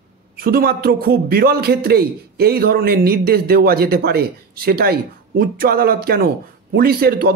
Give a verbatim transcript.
শুধুমাত্র খুব বিরল ক্ষেত্রেই এই ধরনের নির্দেশ দেওয়া যেতে পারে, সেটাই উচ্চ আদালত কেন পুলিশের